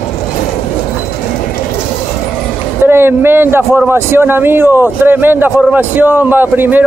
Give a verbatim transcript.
Tremenda formación, amigos, tremenda formación. Va primero